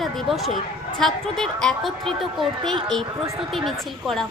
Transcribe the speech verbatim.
দিবসে ছাত্রদের একত্রিত করতেই এই প্রস্তুতি মিছিল করা